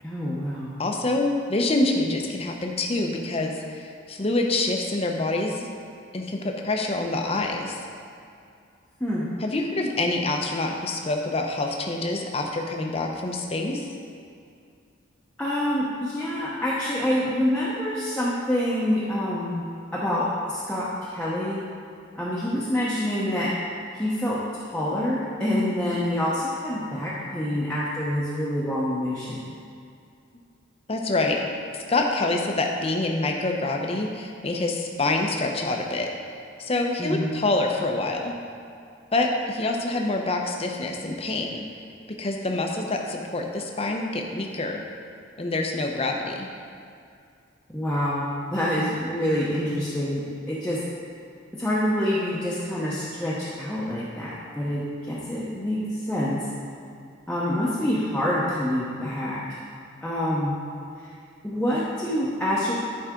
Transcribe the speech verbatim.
Oh, wow. Also, vision changes can happen too because fluid shifts in their bodies and can put pressure on the eyes. Hmm. Have you heard of any astronaut who spoke about health changes after coming back from space? Um, yeah, actually, I remember something um, about Scott Kelly. Um, he was mentioning that he felt taller, and then he also had back pain after his really long mission. That's right. Scott Kelly said that being in microgravity made his spine stretch out a bit. So he looked Mm. taller for a while. But he also had more back stiffness and pain because the muscles that support the spine get weaker when there's no gravity. Wow, that is really interesting. It just, it's hard to believe you just kind of stretch out like that, but I guess it makes sense. Um, must be hard to look back. Um, what do astro